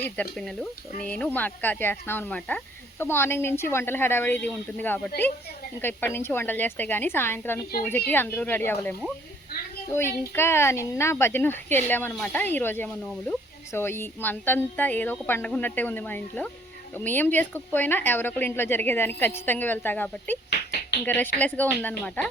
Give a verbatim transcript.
ఇద్దరు పిల్లలు, నేను మా అక్క చేస్తున్నాం అనమాట. సో మార్నింగ్ నుంచి వంటల హడావిడి ఇది ఉంటుంది కాబట్టి ఇంకా ఇప్పటి నుంచి వంటలు చేస్తే కానీ సాయంత్రం పూజకి అందరూ రెడీ అవ్వలేము. సో ఇంకా నిన్న భజనకి వెళ్ళామన్నమాట, ఈరోజేమో నోములు. సో ఈ మంత్ అంతా ఏదో ఒక పండుగ ఉన్నట్టే ఉంది మా ఇంట్లో. సో మేము చేసుకోకపోయినా ఎవరొకరి ఇంట్లో జరిగేదానికి ఖచ్చితంగా వెళ్తా కాబట్టి ఇంకా రెస్ట్లెస్గా ఉందన్నమాట.